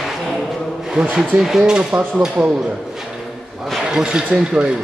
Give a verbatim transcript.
Con seicento euro passo la paura. Con seicento euro.